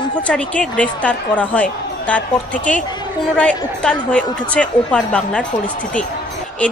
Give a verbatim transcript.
ব্রহ্মচারীকে গ্রেফতার করা হয়। তারপর থেকে পুনরায় উত্তাল হয়ে উঠেছে ওপার বাংলার পরিস্থিতি।